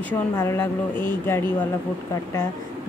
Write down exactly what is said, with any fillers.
ভীষণ ভালো লাগলো এই গাড়িওয়ালা ফুডকার্টটা।